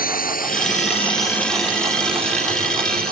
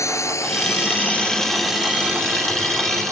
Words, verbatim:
(no speech)